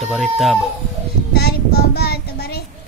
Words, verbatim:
Tabarita ba? Tari pa ba? Tabarita.